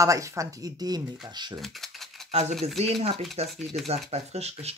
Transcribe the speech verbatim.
Aber ich fand die Idee mega schön. Also gesehen habe ich das, wie gesagt, bei frisch